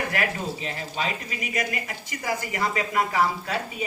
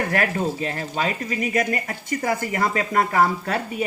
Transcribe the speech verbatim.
Red हो गया है। व्हाइट विनीगर ने अच्छी तरह से यहाँ पे अपना काम कर दिया